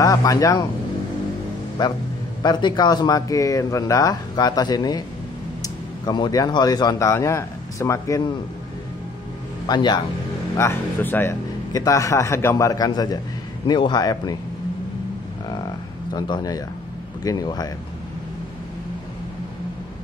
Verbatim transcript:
Nah, panjang ver vertikal semakin rendah ke atas ini, kemudian horizontalnya semakin panjang. Ah, susah ya. Kita gambarkan saja. Ini U H F nih. Nah, contohnya ya, begini U H F.